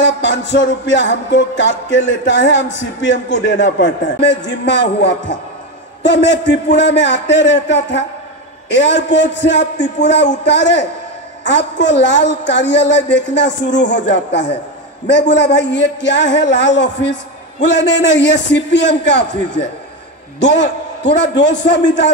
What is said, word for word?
पाँच सौ रुपया हमको काट के लेता है, हम सीपीएम को देना पड़ता है। मैं जिम्मा हुआ था तो मैं त्रिपुरा में आते रहता था। एयरपोर्ट से आप त्रिपुरा उतारे, आपको लाल कार्यालय देखना शुरू हो जाता है। मैं बोला भाई ये क्या है लाल ऑफिस? बोला नहीं नहीं ये सीपीएम का ऑफिस है। दो थोड़ा दो सौ मीटर